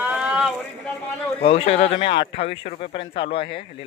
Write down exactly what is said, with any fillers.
पाहू शकता तुम्ही अठ्ठावीसशे रुपये पर्यंत चालू आहे.